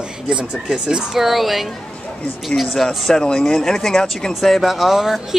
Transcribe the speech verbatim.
giving some kisses. He's burrowing. He's, he's uh, settling in. Anything else you can say about Oliver? He